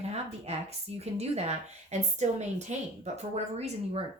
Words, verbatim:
have the ex, you can do that and still maintain. But for whatever reason, you weren't